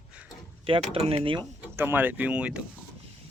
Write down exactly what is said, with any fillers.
ટ્રેક્ટરને નહીં તમારે પીવું હોય તો